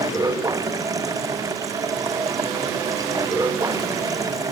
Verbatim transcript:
(no speech)